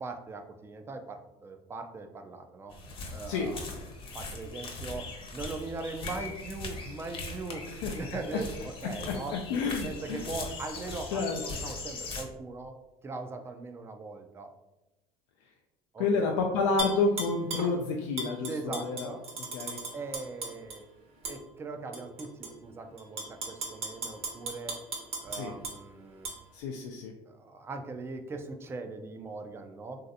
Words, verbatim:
parte della quotidianità e par parte del parlato, no? Uh, sì. Faccio l'esempio, non nominare mai più, mai più, ok, no? Nel senso che può, almeno conosciamo sempre qualcuno che l'ha usato almeno una volta. Quello era Pappalardo contro Zechila, giusto? Esatto. Ok. E, e credo che abbiamo tutti usato una volta questo meme, oppure... Sì, um, sì, sì, sì. Anche lì, che succede di Morgan, no?